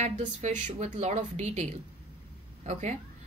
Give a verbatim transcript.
at this fish with a lot of detail. Okay,